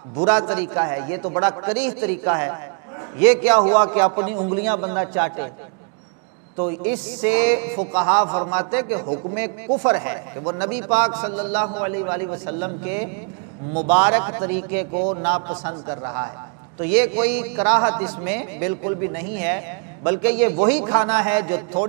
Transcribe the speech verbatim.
बुरा तरीका है, ये तो बड़ा करीह तरीका है। ये क्या हुआ कि अपनी उंगलियां बंदा चाटे, तो इससे फुकहा फरमाते कि हुक्म कुफर है कि वो नबी पाक सल्लल्लाहु अलैहि वसल्लम के मुबारक तरीके को नापसंद कर रहा है। तो ये कोई कराहत इसमें बिल्कुल भी नहीं है, बल्कि ये वही खाना है जो थोड़ी